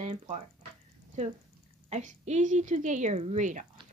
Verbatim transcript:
part. So it's easy to get your weight off.